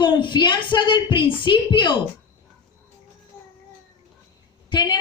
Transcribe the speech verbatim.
confianza del principio. Tenemos